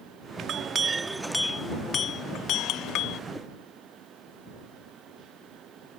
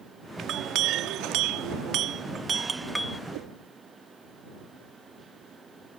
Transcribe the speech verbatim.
(no speech)